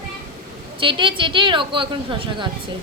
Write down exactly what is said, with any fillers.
চেটে চেটে রকম এখন শশা খাচ্ছে।